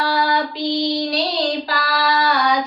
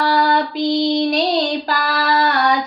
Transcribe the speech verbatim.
આપીને પા